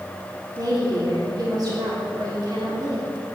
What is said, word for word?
Lady dear, you must remember where you cannot live.